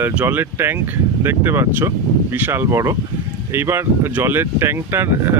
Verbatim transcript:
জলের ট্যাঙ্ক দেখতে পাচ্ছ, বিশাল বড়। এইবার জলের ট্যাঙ্কটার